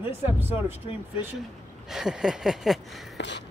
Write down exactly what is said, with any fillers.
This episode of Stream Fishing